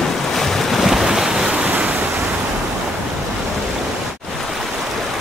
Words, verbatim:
(no speech)